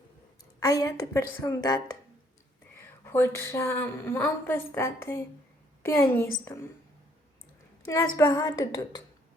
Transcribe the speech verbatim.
А я тепер солдат. Хоча мав би стати піаністом. Нас багато тут.